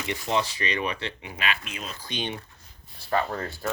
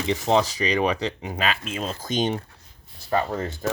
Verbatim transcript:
get frustrated with it and not be able to clean a spot where there's dirt.